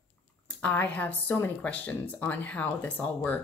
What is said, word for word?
I have so many questions on how this all works.